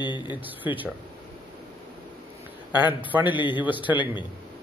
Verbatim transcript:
its future. And finally, he was telling me,